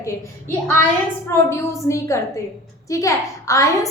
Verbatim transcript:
ये ions produce नहीं करते, ठीक है। आयंस